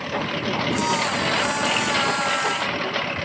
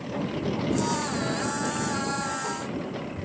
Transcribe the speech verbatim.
(no speech)